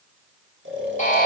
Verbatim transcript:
(no speech)